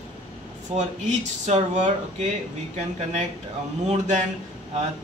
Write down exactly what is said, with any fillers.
for each server, okay, we can connect uh, more than uh,